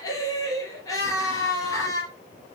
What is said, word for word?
(no speech)